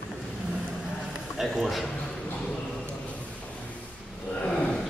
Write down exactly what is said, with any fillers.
Eccoci.